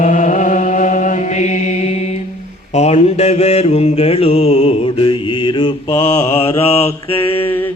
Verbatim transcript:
ஆண்டவர் உங்களோடு இருப்பாராக.